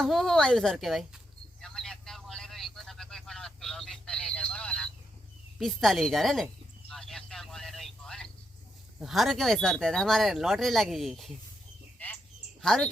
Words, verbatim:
હું હું આવ્યું સર કે ભાઈ પિસ્તાલીસ હજાર હે ને સારું કેવાય સર ત્યારે અમારે લોટરી લાગી ગઈ સારું